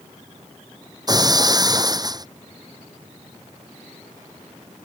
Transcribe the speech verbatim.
(no speech)